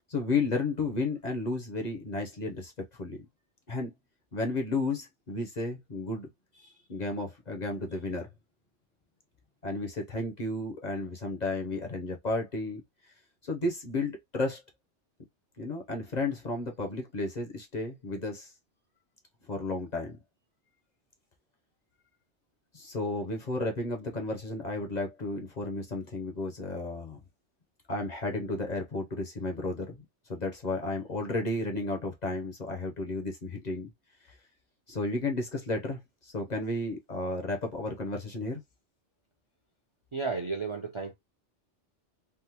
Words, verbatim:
So we learn to win and lose very nicely and respectfully. And when we lose, we say good game of a game to the winner, and we say thank you, and we sometime we arrange a party. So this build trust, you know, and friends from the public places stay with us for a long time. So before wrapping up the conversation, I would like to inform you something because uh, I'm heading to the airport to receive my brother. So that's why I'm already running out of time. So I have to leave this meeting. So we can discuss later. So can we uh, wrap up our conversation here? Yeah, I really want to thank